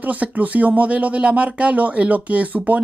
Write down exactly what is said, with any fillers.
exclusivo modelo de la marca, lo, lo que supone